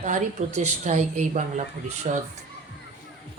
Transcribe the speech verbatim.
তারই প্রচেষ্টায় এই বাংলা পরিষদ